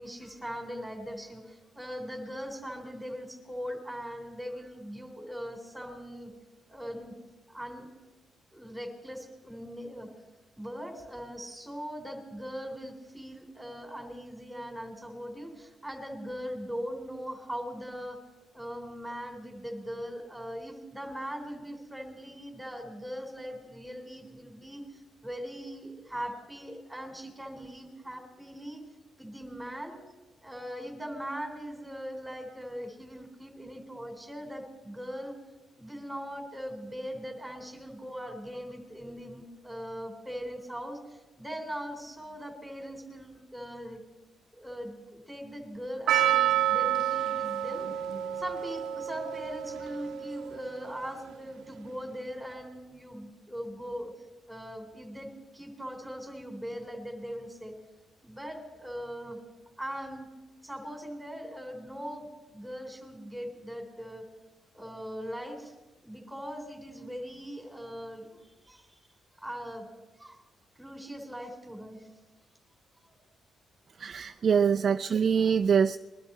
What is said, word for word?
she's family like that. She uh, the girl's family, they will scold and they will give uh, some uh, un- reckless uh, words, uh, so the girl will feel uh, uneasy and unsupportive, and the girl don't know how the uh, man with the girl, uh, if the man will be friendly, the girl's life really it will be very happy and she can live happily with the man. Uh, if the man is uh, like uh, he will keep any torture, the girl will not uh, bear that and she will go again with in the uh, parents house. Then also the parents will uh, uh, take the girl and they will keep with them. Some people, some parents will give uh, ask uh, to go there and you uh, go, uh, if they keep torture also you bear like that, they will say. But uh, I'm supposing that uh, no girl should get that uh, uh, life, because it is very uh, uh, crucial life to her. Yes, actually, this